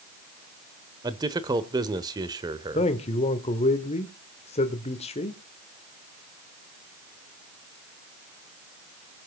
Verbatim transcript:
A difficult business, he assured her. Thank you, Uncle Wiggily, said the beech tree.